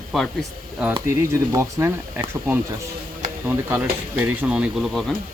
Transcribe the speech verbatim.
Per piece তিরিশ, যদি box নেন একশো পঞ্চাশ। তোমাদের কালার ভেরিয়েশন অনেকগুলো পাবেন।